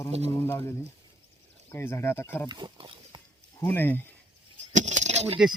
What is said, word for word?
मिळून लावलेली काही झाडे आता खराब होऊ नये या उद्देश